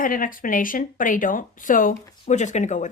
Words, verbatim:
I had an explanation, but I don't, so we're just gonna go with it.